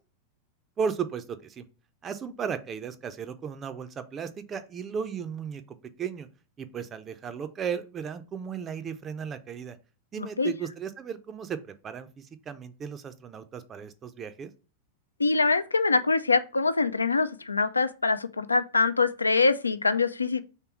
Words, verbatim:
Por supuesto que sí. Haz un paracaídas casero con una bolsa plástica, hilo y un muñeco pequeño, y pues al dejarlo caer verán cómo el aire frena la caída. Dime, Ok. ¿te gustaría saber cómo se preparan físicamente los astronautas para estos viajes? Sí, la verdad es que me da curiosidad cómo se entrenan los astronautas para soportar tanto estrés y cambios físicos.